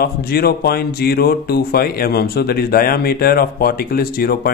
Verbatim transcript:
of zero point zero two five millimeters. So that is diameter of particle is zero point